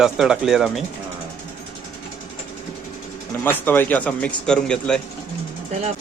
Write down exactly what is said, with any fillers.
जास्त टाकली आहेत आम्ही आणि मस्त पैकी असं मिक्स करून घेतलंय.